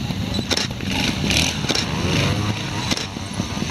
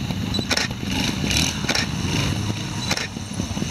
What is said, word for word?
(no speech)